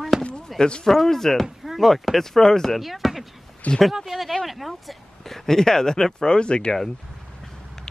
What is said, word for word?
Move it. It's frozen. Look, it. it's frozen. Even if I could, what about the other day when it melted? Yeah, then it froze again.